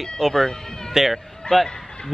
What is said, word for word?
over there. But